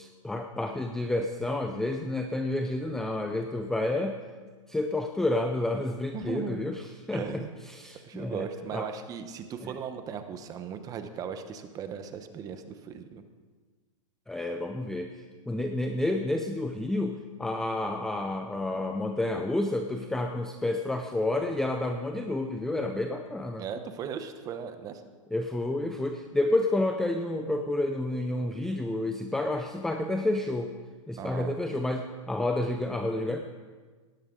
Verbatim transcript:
Pa parque de diversão, às vezes, não é tão divertido não, às vezes tu vai é ser torturado lá nos brinquedos, viu. Eu É, gosto, mas eu a acho que se tu for numa montanha-russa muito radical, acho que supera essa experiência do freeze, viu? É, vamos ver. O ne ne ne nesse do Rio, a a a a montanha-russa, tu ficava com os pés pra fora e ela dava um monte de loop, viu, era bem bacana. É, tu foi, oxe, tu foi ne nessa? Eu fui, eu fui. Depois coloca aí no procura aí no em um vídeo esse parque, eu acho que esse parque até fechou. Esse parque até Ah, fechou, mas a roda giga a roda gigante